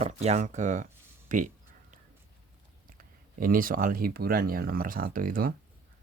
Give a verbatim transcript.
yang ke B. Ini soal hiburan ya, nomor satu itu.